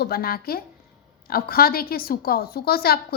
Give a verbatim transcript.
तो बना के अब खा देखिए, सूखा हो सूखा से आप खुद